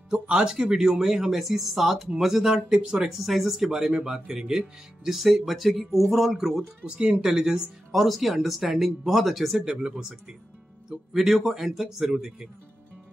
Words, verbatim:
तो आज के वीडियो में हम ऐसी सात मजेदार टिप्स और एक्सरसाइजेस के बारे में बात करेंगे जिससे बच्चे की ओवरऑल ग्रोथ, उसकी इंटेलिजेंस और उसकी अंडरस्टैंडिंग बहुत अच्छे से डेवलप हो सकती है। तो वीडियो को एंड तक जरूर देखेंगे।